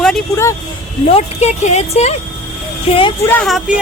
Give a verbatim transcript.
গাড়ি পুরো লোটকে খেয়েছে, খেয়ে পুরো হাঁপিয়ে